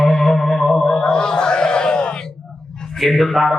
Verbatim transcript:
কিন্তু তার